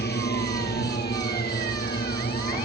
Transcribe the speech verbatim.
(no speech)